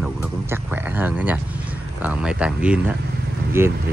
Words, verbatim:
nụ nó cũng chắc khỏe hơn đó nha. Còn mai tàn gin á, tàn gin thì